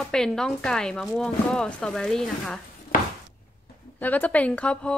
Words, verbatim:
เป็นน่องไก่มะม่วงก็สตรอเบอรี่นะคะแล้วก็จะเป็นข้าวโพ